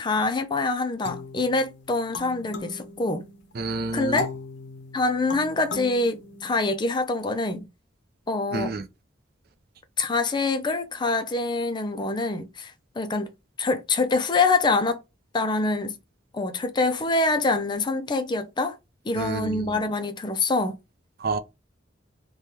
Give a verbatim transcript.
다 해봐야 한다. 이랬던 사람들도 있었고. 근데 음, 단 한 가지 다 얘기하던 거는, 음, 어, 음. 자식을 가지는 거는 약간 절, 절대 후회하지 않았다라는, 어, 절대 후회하지 않는 선택이었다? 이런 말을 음. 많이 들었어. 어,